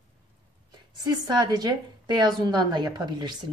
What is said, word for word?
Siz sadece beyaz undan da yapabilirsiniz.